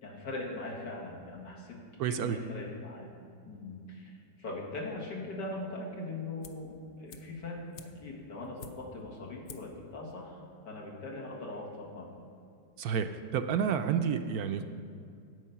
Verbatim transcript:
يعني فرقت معايا فعلًا، يعني حسّيت كويس إن هي أوي. فرقت معايا. إمم. فبالتالي عشان كده أنا متأكد إنه في فرق أكيد، لو أنا ضبّطت مصاريفي ورتّبتها صح، فأنا بالتالي هاقدر أوفّر برضه. صحيح. طَب أنا عندي يعني